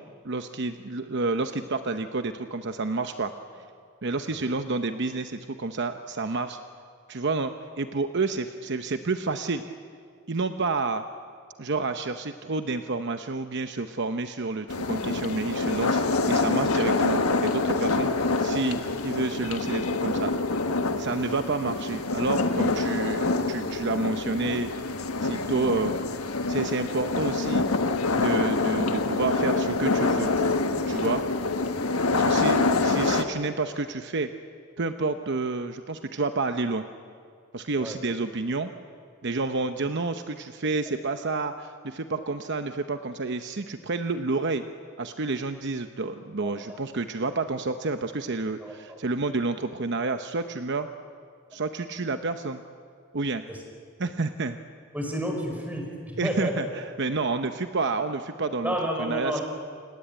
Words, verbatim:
lorsqu'ils euh, lorsqu'ils partent à l'école, des trucs comme ça, ça ne marche pas. Mais lorsqu'ils se lancent dans des business, des trucs comme ça, ça marche. Tu vois, non? Et pour eux, c'est plus facile. Ils n'ont pas genre à chercher trop d'informations ou bien se former sur le truc en question, mais ils se lancent et ça marche directement. Et d'autres personnes, si ils veulent se lancer des trucs comme ça, ça ne va pas marcher. Alors, comme tu, tu, tu l'as mentionné, Zito, euh, c'est important aussi de, de, de pouvoir faire ce que tu veux, tu vois. Si, si, si tu n'aimes pas ce que tu fais, peu importe, euh, je pense que tu ne vas pas aller loin. Parce qu'il y a aussi ouais. des opinions. Les gens vont dire non, ce que tu fais, c'est pas ça, ne fais pas comme ça, ne fais pas comme ça. Et si tu prêtes l'oreille à ce que les gens disent, bon, je pense que tu ne vas pas t'en sortir parce que c'est le, c'est le monde de l'entrepreneuriat. Soit tu meurs, soit tu tues la personne. Ou bien. Ou sinon tu fuis. Mais non, on ne fuit pas, on ne fuit pas dans l'entrepreneuriat.